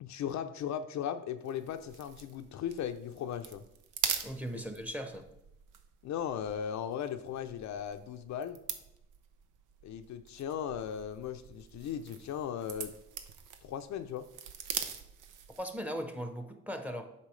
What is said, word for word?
Tu râpes, tu râpes, tu râpes, et pour les pâtes, ça fait un petit goût de truffe avec du fromage, tu vois. Ok, mais ça doit être cher, ça. Non, euh, en vrai, le fromage, il a douze balles. Et il te tient, euh, moi, je te, je te dis, il te tient euh, trois semaines, tu vois. trois semaines, ah ouais, tu manges beaucoup de pâtes, alors.